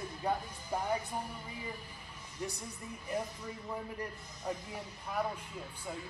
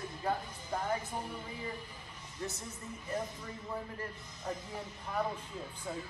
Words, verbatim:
You got these bags on the rear. This is the F three Limited, again, paddle shift. So you